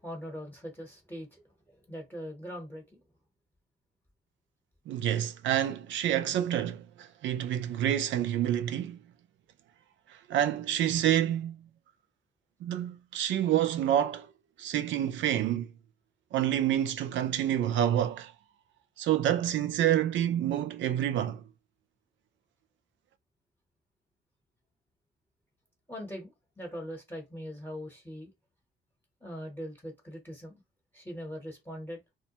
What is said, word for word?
honored on such a stage that uh, groundbreaking. Yes, and she accepted it with grace and humility. And she said that she was not seeking fame, only means to continue her work. So that sincerity moved everyone. One thing that always strikes me is how she uh, dealt with criticism. She never responded.